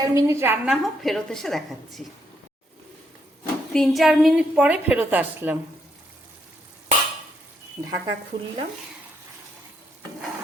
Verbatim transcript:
চার মিনিট রান্না হোক, ফেরত এসে দেখাচ্ছি। তিন চার মিনিট পরে ফেরত আসলাম, ঢাকা খুললাম।